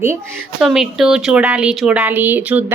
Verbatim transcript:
so Mittu చూడాలి చూడాలి చూద్దాం